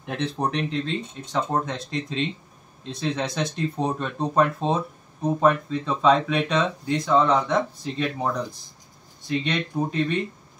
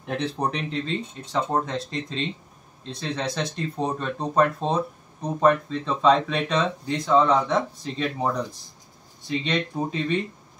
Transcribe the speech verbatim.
that is fourteen T B. It supports H T three. This is S S T four to two point four, two point with a five plater. These all are the Seagate models. Seagate two T B,